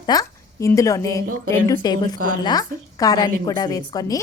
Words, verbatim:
ఇందులోనే రెండు టేబుల్ స్పూన్ల కారాన్ని కూడా వేసుకొని